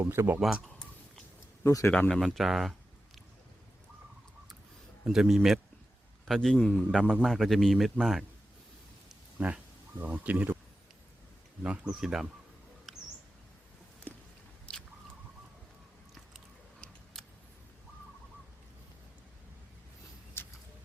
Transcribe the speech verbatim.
ผมจะบอกว่าลูกเสือดำเนี่ยมันจะมันจะมีเม็ดถ้ายิ่งดำมากๆก็จะมีเม็ดมากนะลองกินให้ดูเนาะลูกสีดำ